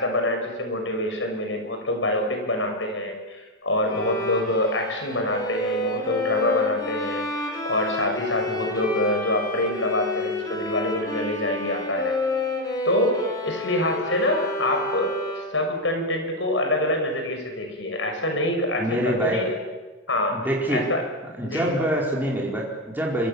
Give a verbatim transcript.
बनाए जिससे मोटिवेशन मिले। बहुत लोग बायोपिक बनाते हैं और बहुत लोग एक्शन बनाते हैं, बहुत लोग ड्रामा बनाते हैं और साथ ही साथ बहुत लोग जो आप प्रेम का बात करें जिस पर दिलवाले दुल्हनिया ले जाएंगे आता है। तो इस लिहाज से ना आप सब कंटेंट को अलग अलग नजरिए से देखिए, ऐसा नहीं ऐसा मेरे भाई नहीं हाँ देखिए, ऐसा जी जब सुनिए मेरी बात, जब